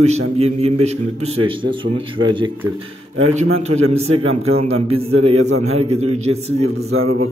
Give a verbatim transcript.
Bu işlem yirmi yirmi beş günlük bir süreçte sonuç verecektir. Ercüment Hocam Instagram kanalından bizlere yazan herkese ücretsiz yıldızlarla bakın.